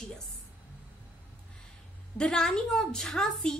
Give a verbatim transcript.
The Rani of Jhansi